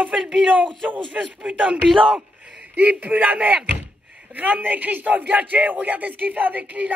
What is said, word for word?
On fait le bilan, si on se fait ce putain de bilan, il pue la merde. Ramenez Christophe Galtier, regardez ce qu'il fait avec Lille.